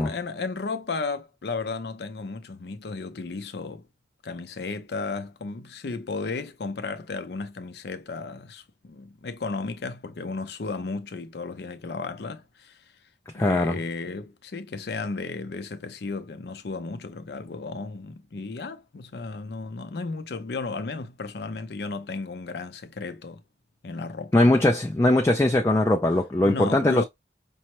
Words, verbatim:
En, en ropa, la verdad no tengo muchos mitos. Yo utilizo camisetas. com- Si podés comprarte algunas camisetas mm, económicas, porque uno suda mucho y todos los días hay que lavarlas. Claro. Eh, sí, que sean de, de ese tejido que no suda mucho, creo que algodón. Y ya, o sea, no, no, no hay mucho. Yo no- al menos personalmente yo no tengo un gran secreto en la No hay ropa. mucha, ci- no hay mucha ciencia con la ropa. Lo, lo No, importante es los, lo,